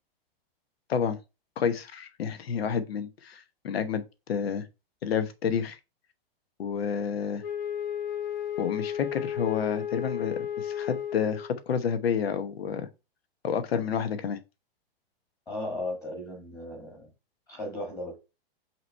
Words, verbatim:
طبعًا قيصر يعني واحد من من أجمد اللعب في التاريخ، و ومش فاكر هو تقريبًا ب بس خَد خَد كرة ذهبية أو أو أكتر من واحدة كمان. آه، آه، تقريبًا خَد واحدة